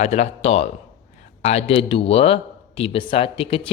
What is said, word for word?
adalah tall. Ada dua T besar, T kecil.